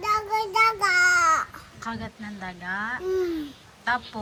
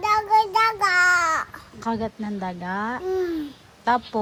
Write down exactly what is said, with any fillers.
Daga-daga. Kagat ng daga. Mm. Tapos